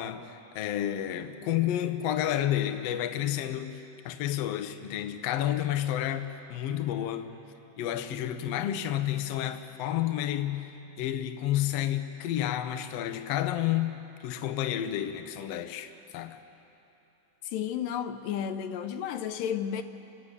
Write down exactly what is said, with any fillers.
é, com, com, com a galera dele. E aí vai crescendo as pessoas, entende? Cada um tem uma história muito boa. E eu acho que, Júlio, o que mais me chama a atenção é a forma como ele, ele consegue criar uma história de cada um dos companheiros dele, né? Que são dez, saca? Sim, não, é legal demais. Achei bem.